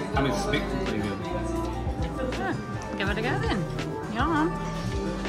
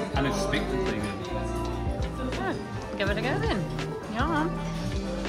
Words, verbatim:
I'm expecting pretty good. Yeah, give it a go then. Yum.